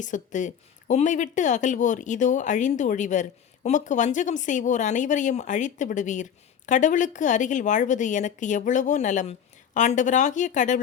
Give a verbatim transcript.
சொத்து. உம்மை விட்டு அகல்வோர் இதோ அழிந்து ஒழிவர். உமக்கு வஞ்சகம் செய்வோர் அனைவரையும் அழித்து விடுவீர். கடவுளுக்கு அருகில் வாழ்வது எனக்கு எவ்வளவோ நலம். ஆண்டவராகிய கடவுள்